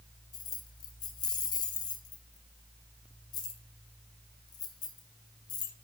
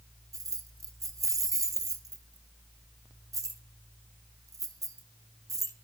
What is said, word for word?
(no speech)